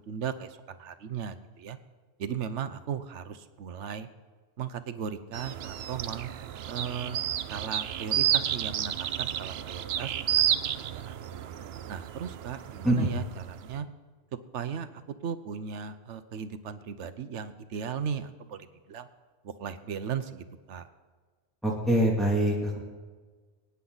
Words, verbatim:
tunda keesokan harinya gitu ya. Jadi memang aku harus mulai mengkategorikan atau meng eee, skala prioritas nih ya, menetapkan skala prioritas terhadap pekerjaan. Nah terus Kak, gimana ya Mhm. caranya supaya aku tuh punya, eee, kehidupan pribadi yang ideal nih atau boleh dibilang work life balance gitu Kak? Oke, baik.